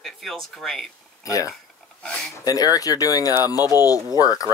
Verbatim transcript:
it feels great. Like, yeah. I... And Eric, you're doing uh, mobile work, right?